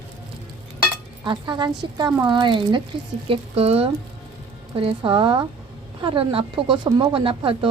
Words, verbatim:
아삭한 식감을 느낄 수 있게끔, 그래서 팔은 아프고 손목은 아파도